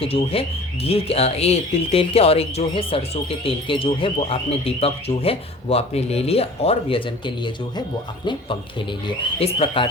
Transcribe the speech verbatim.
जो है घी ये तिल तेल के और एक जो है सरसों के तेल के जो है वो आपने दीपक जो है वो आपने ले लिए और व्यंजन के लिए जो है वो आपने पंखे ले लिए। इस प्रकार